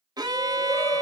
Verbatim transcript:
(no speech)